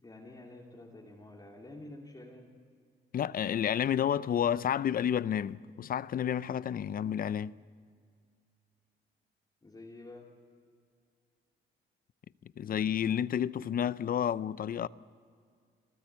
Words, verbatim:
يعني ايه اعلامي بطريقه تانية؟ ما هو الاعلامي ده مش اعلامي. لا، الاعلامي دوت هو ساعات بيبقى ليه برنامج وساعات تاني بيعمل حاجه تانية جنب الاعلام. زي ايه بقى؟ زي اللي انت جبته في دماغك اللي هو ابو طريقه.